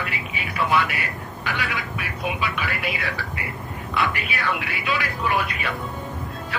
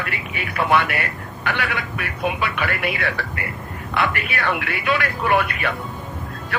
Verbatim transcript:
नागरिक एक समान है, अलग अलग प्लेटफॉर्म पर खड़े नहीं रह सकते। आप देखिए अंग्रेजों ने इसको लॉन्च किया,